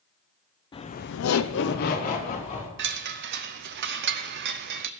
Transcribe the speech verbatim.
(no speech)